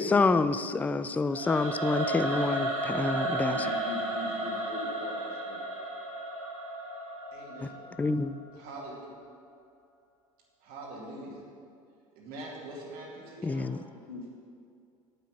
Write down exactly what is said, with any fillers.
Psalms, uh, so Psalms one ten, one, uh, Ambassador. Amen. Hallelujah. Hallelujah. Matthew, what's Matthew today? Yeah.